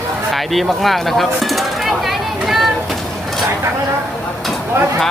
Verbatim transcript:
ขายดีมากๆนะครับลูกค้า